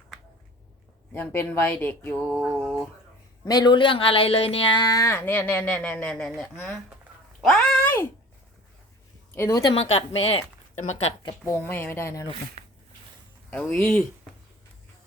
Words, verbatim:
ยังเป็นวัยเด็กอยู่ไม่รู้เรื่องอะไรเลยเนี่ยเนี่ยเนี่ยเนี่ยเนี่ยเนี่ยเนี่ยฮะว้ายไอ้หนูจะมากัดแม่จะมากัดกระโปรงแม่ไม่ได้นะลูกนะเอ้ย